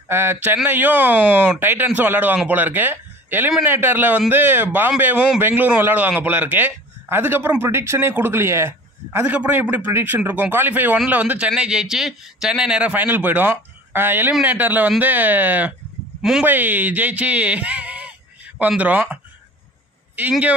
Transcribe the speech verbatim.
சென்னையும் டைட்டன்ஸும் விளையாடுவாங்க போல இருக்குது. எலிமினேட்டரில் வந்து பாம்பேவும் பெங்களூரும் விளையாடுவாங்க போல இருக்குது. அதுக்கப்புறம் ப்ரிடிக்ஷனே கொடுக்கலையே. அதுக்கப்புறம் எப்படி ப்ரிடிக்ஷன் இருக்கும்? குவாலிஃபை ஒன்னில் வந்து சென்னை ஜெயிச்சு சென்னை நேராக ஃபைனல் போயிடும். எலிமினேட்டரில் வந்து மும்பை ஜெயிச்சு வந்துடும். இங்கே